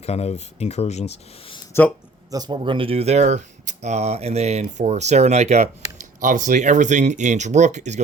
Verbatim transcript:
kind of incursions. So that's what we're going to do there. Uh, and then for Cyrenaica, obviously everything in Tobruk is going